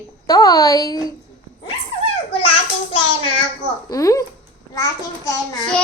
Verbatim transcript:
toy. Laking play na ako. Hmm? Laking play na.